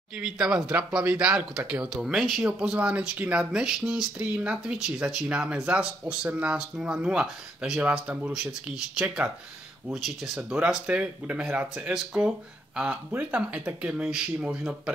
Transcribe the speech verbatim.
Vítám vás draplavý dárku takéhoto menšího pozvánečky na dnešní stream na Twitchi. Začínáme zas osmnáct nula nula, takže vás tam budu všetkých čekat. Určitě se dorazte, budeme hrát C S ko a bude tam aj také menší možno